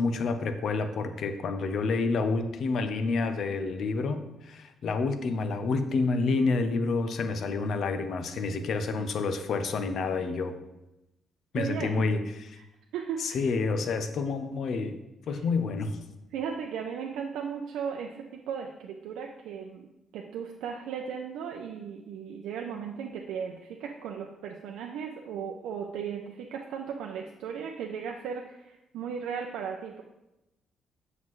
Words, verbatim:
mucho la precuela porque cuando yo leí la última línea del libro, la última, la última línea del libro se me salió una lágrima, sin ni siquiera hacer un solo esfuerzo ni nada y yo me Qué sentí bien. muy, sí, o sea, estuvo muy, pues muy bueno. Fíjate que a mí me encanta mucho ese tipo de escritura que, que tú estás leyendo y, y llega el momento en que te identificas con los personajes o, o te identificas tanto con la historia que llega a ser muy real para ti.